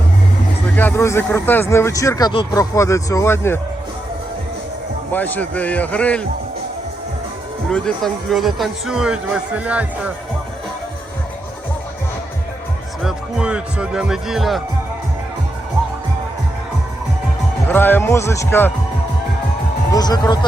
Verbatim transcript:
Така, друзі, крутезна вечірка тут проходить сьогодні. Бачите, є гриль, люди, там, люди танцюють, веселяться, святкують, сьогодні неділя, грає музичка, дуже крута.